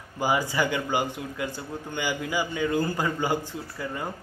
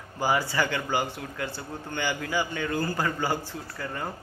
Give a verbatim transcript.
बाहर जाकर blog shoot कर सकूँ। तो मैं अभी ना अपने रूम पर ब्लॉग शूट कर रहा हूँ।